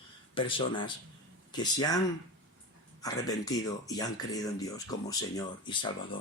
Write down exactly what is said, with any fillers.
personas que se han arrepentido y han creído en Dios como Señor y Salvador.